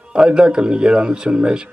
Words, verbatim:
Այդ դա կլինի երանություն մեր։